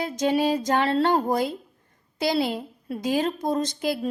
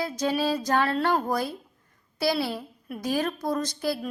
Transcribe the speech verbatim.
જેને જાણ ન હોય તેને ધીર પુરુષ કે